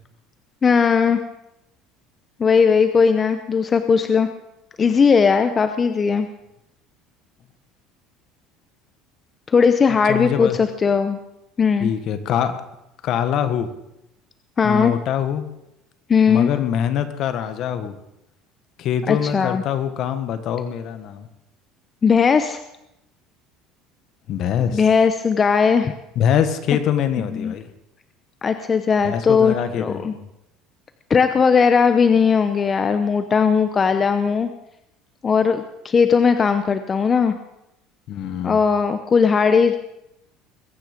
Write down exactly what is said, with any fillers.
हाँ, वही वही, कोई ना, दूसरा पूछ लो। इजी है यार, काफी इजी है। थोड़े से अच्छा हार्ड भी मुझे पूछ बस। सकते हो। हम्म। ठीक है। का काला हूँ, हाँ। मोटा हूँ, हम्म। मगर मेहनत का राजा हूँ। खेतों में अच्छा। करता हूँ काम, बताओ मेरा नाम। भैंस। भैंस? भैंस, गाय। भैंस खेतों में नहीं होती भाई। अच्छा अच्छा, भैंस तो को तो लगा के रखो। ट्रक वगैरह भी नहीं होंगे यार, मोटा हूँ, काला हूँ, और खेतों में काम करता हूँ ना। हम्म। और कुल्हाड़ी।